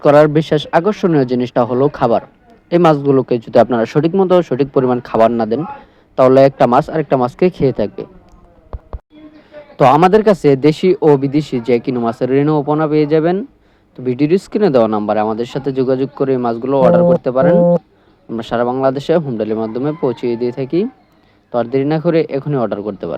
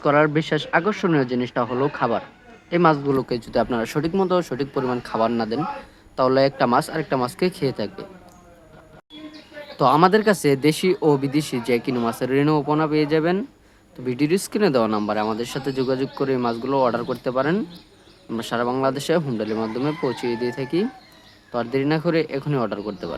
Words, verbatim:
করার বিশেষ আকর্ষণীয় জিনিসটা হলো খাবার। এই মাছগুলোকে যদি আপনারা সঠিক মতো সঠিক পরিমাণ খাবার না দেন তাহলে একটা মাছ আরেকটা মাছকে খেয়ে থাকবে। তো আমাদের কাছে দেশি ও বিদেশি যে কোনো মাছের রেণু পোনা পেয়ে যাবেন। তো ভিডিওর স্ক্রিনে দেওয়া নাম্বারে আমাদের সাথে যোগাযোগ করে এই মাছগুলো অর্ডার করতে পারেন। আমরা সারা বাংলাদেশে হোম ডেলিভারির মাধ্যমে পৌঁছে দিয়ে থাকি। তো আর দেরি না করে এখনই অর্ডার করতে পারেন।